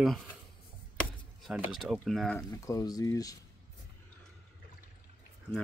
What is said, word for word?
So I just open that and close these.